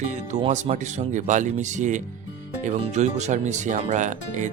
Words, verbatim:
একটি দোআঁশ মাটির সঙ্গে বালি মিশিয়ে এবং জৈব সার মিশিয়ে আমরা